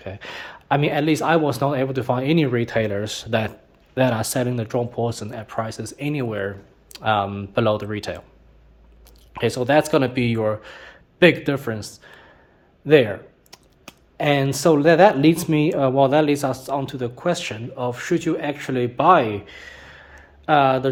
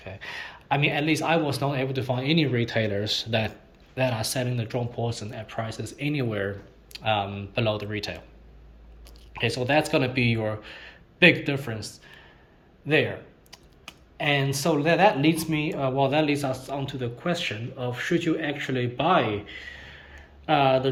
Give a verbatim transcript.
Okay, I mean, at least I was not able to find any retailers that that are selling the drone person at prices anywhere um, below the retail. Okay, so that's going to be your big difference there. And so that, that leads me, uh, well, that leads us on to the question of should you actually buy uh, the